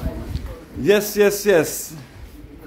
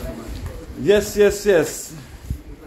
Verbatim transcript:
Yes, yes, yes.